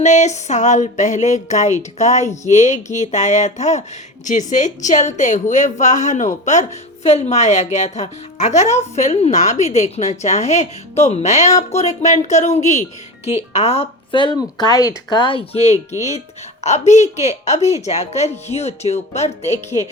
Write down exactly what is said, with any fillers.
कितने साल पहले गाइड का ये गीत आया था जिसे चलते हुए वाहनों पर फिल्माया गया था। अगर आप फिल्म ना भी देखना चाहें तो मैं आपको रिकमेंड करूंगी कि आप फिल्म गाइड का ये गीत अभी के अभी जाकर यूट्यूब पर देखिए।